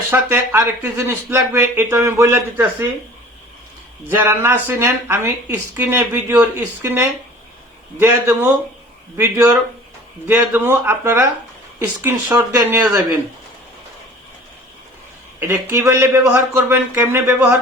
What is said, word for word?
সাথে আরেকটি জিনিস লাগবে, এটা আমি বলে দিতেছি। যারা না চিনেন আমি স্ক্রিনে ভিডিওর স্ক্রিনে দিয়ে দেবো, ভিডিওর দিয়ে দেবো, আপনারা স্ক্রিনশট দিয়ে নিয়ে যাবেন। এটা কিভাবে ব্যবহার করবেন, কেমনে ব্যবহার